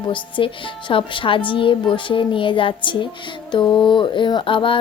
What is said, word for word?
বসছে, সব সাজিয়ে বসে নিয়ে যাচ্ছে। তো আবার